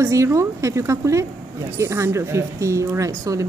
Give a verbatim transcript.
Zero, have you calculated? Yes. eight hundred fifty. Yeah. Alright, so